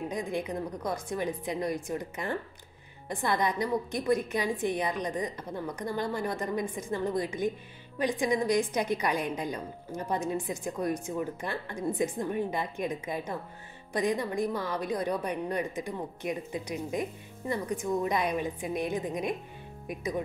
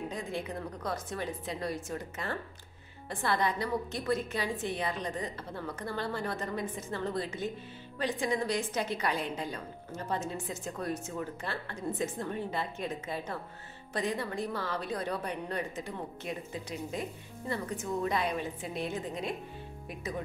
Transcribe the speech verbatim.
ഇതിലേക്ക് നമുക്ക് കുറച്ച് വെളിച്ചെണ്ണ ഒഴിച്ചു കൊടുക്കാം. സാധാരണ മുക്കി പൊരിക്കുകയാണ് ചെയ്യാറുള്ളത്. അപ്പോൾ നമുക്ക് നമ്മളെ മനോധർമ്മം അനുസരിച്ച് നമ്മൾ വീട്ടിൽ വെളിച്ചെണ്ണ ഒന്ന് വേസ്റ്റാക്കി കളയണ്ടല്ലോ. അപ്പോൾ അതിനനുസരിച്ചൊക്കെ ഒഴിച്ച് കൊടുക്കാം. അതിനനുസരിച്ച് നമ്മൾ ഉണ്ടാക്കിയെടുക്കുക കേട്ടോ. അപ്പോൾ അതേ നമ്മൾ ഈ മാവിൽ ഓരോ ബണ്ണും എടുത്തിട്ട് മുക്കിയെടുത്തിട്ടുണ്ട്. ഇനി നമുക്ക് ചൂടായ വെളിച്ചെണ്ണയിൽ ഇതിങ്ങനെ ഇട്ട് കൊടുക്കാം.